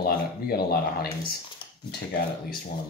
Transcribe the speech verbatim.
A lot of, we got a lot of honeys. You take out at least one of